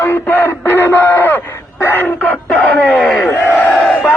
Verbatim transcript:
বিনিময়ে ব্যান করতে হবে।